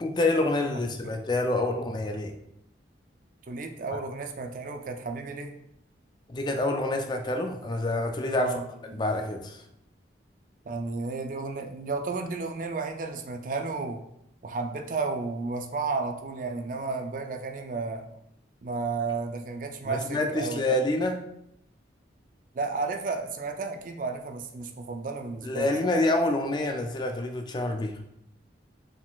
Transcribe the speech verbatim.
انت ايه الاغنيه اللي سمعتها له اول اغنيه ليه؟ توليت اول اغنيه سمعتها له كانت حبيبي ليه. دي كانت اول اغنيه سمعتها له. انا زي ما تقولي دي عارفه اه منك بقى على كده. يعني هي دي اغنيه يعتبر دي الاغنيه الوحيده اللي سمعتها له وحبيتها وبسمعها على طول يعني، انما باقي الاغاني ما ما ده كان جاتش ما معايا سكه سمعتش قوي يعني. ليالينا؟ لا عارفها، سمعتها اكيد وعارفها بس مش مفضله بالنسبه لي. ليالينا دي اول اغنيه نزلها توليد واتشهر بيها.